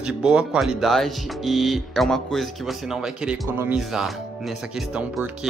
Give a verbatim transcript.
de boa qualidade e é uma coisa que você não vai querer economizar nessa questão, porque